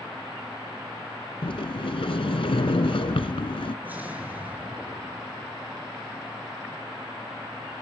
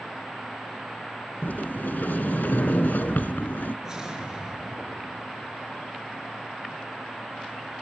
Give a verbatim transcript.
(no speech)